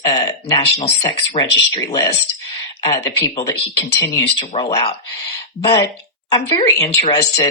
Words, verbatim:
uh, national sex registry list, uh, the people that he continues to roll out. But I'm very interested